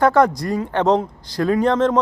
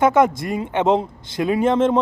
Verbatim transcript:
থাকা জিঙ্ক এবং সেলেনিয়ামের